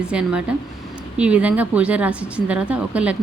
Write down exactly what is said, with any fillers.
అనమాట. ఈ విధంగా పూజ రాసిచ్చిన తర్వాత ఒక లగ్నం